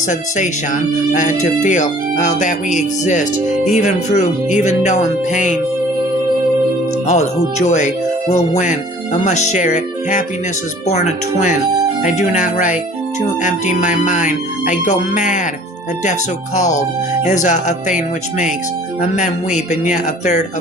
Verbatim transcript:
sensation uh, to feel uh, that we exist, even through, even though in pain. Oh, who joy will win. I must share it. Happiness is born a twin. I do not write to empty my mind. I go mad. A death so called is a, a thing which makes a men weep, and yet a third of